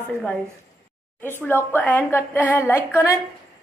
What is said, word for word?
Guys इस vlog को and करते हैं। लाइक करें,